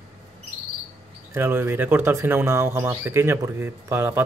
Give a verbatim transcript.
Era lo que voy a cortar al final una hoja más pequeña porque para la pata